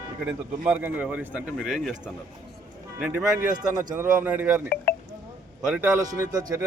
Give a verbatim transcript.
ఇక్కడ ఇంత దుర్మార్గంగా వ్యవహరిస్తుంటే మీరు ఏం చేస్తున్నారు? నేను డిమాండ్ చేస్తున్నా చంద్రబాబు నాయుడు గారిని, పరిటాల సునీత చర్య